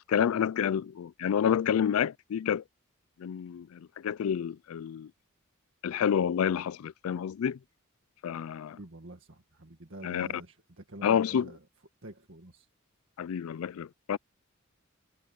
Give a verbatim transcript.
كلام انا اتكلم يعني وانا بتكلم معاك، دي كانت من الحاجات ال... ال... الحلوه والله اللي حصلت، فاهم قصدي؟ ف حبيبي والله صح حبيبي، ده ده آه، ده, ش- ده انا كلام مبسوط. آه، فوق تاج فوق نص. حبيبي الله يخليك.